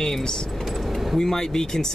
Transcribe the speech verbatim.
games, we might be considered